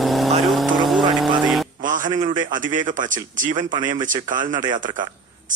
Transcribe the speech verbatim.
അരൂർ തുറവൂർ അടിപ്പാതയിൽ വാഹനങ്ങളുടെ അതിവേഗ പാച്ചിൽ, ജീവൻ പണയം വെച്ച് കാൽനടയാത്രക്കാർ.